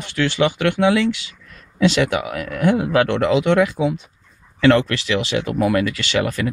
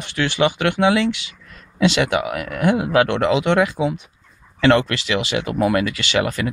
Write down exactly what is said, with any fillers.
stuurslag terug naar links. En zetten, hè, waardoor de auto recht komt. En ook weer stilzetten op het moment dat je zelf in het